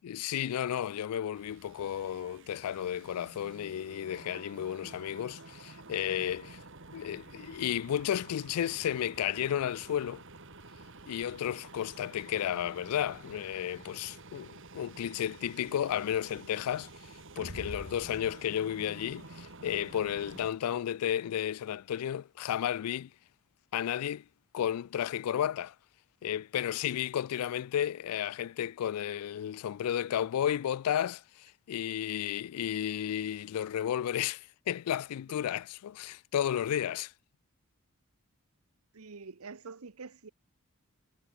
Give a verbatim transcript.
Sí, no, no, yo me volví un poco tejano de corazón y, y dejé allí muy buenos amigos. Eh, eh, y muchos clichés se me cayeron al suelo y otros constaté que era verdad. Eh, pues un cliché típico, al menos en Texas, pues que en los dos años que yo viví allí, eh, por el downtown de, Te- de San Antonio, jamás vi a nadie con traje y corbata. Eh, pero sí vi continuamente eh, a gente con el sombrero de cowboy, botas y, y los revólveres en la cintura, eso, todos los días. Sí, eso sí que sí.